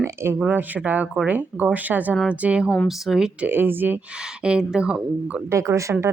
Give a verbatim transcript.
এগুলো একশো টাকা করে। ঘর সাজানোর যে হোম সুইট, এই যে এই ডেকোরেশনটা